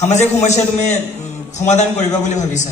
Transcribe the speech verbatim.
সমাজে সমস্যা তুমি সমাধান কৰিবা বুলি ভাবিছা